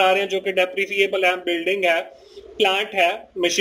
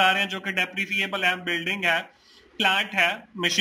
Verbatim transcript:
आ रहे हैं जो कि डेप्रिसिएबल है, बिल्डिंग है, प्लांट है, मशीन